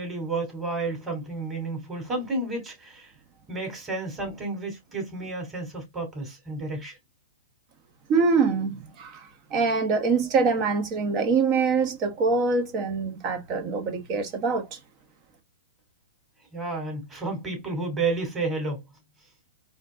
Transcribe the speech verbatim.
really worthwhile, something meaningful, something which makes sense, something which gives me a sense of purpose and direction. Hmm. And uh, instead, I'm answering the emails, the calls, and that uh, nobody cares about. Yeah, and from people who barely say hello.